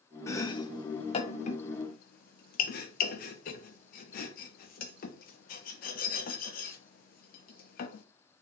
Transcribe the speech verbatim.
(no speech)